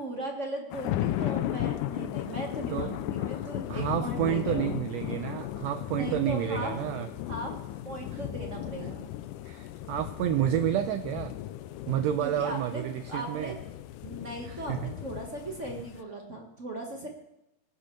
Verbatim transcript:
पूरा गलत बोल रही तो मैं नहीं नहीं मैं तो नहीं बोलूंगी तो हाफ पॉइंट तो नहीं मिलेगी ना हाफ पॉइंट तो नहीं मिलेगा ना हाफ पॉइंट तो देना पड़ेगा हाफ पॉइंट मुझे मिला था क्या मधुबाला और माधुरी दीक्षित में नहीं तो आपने थोड़ा सा भी सही नहीं बोला था थोड़ा सा से